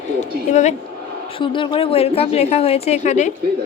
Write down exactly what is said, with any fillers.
এভাবে সুন্দর করে ওয়েলকাম লেখা হয়েছে এখানে।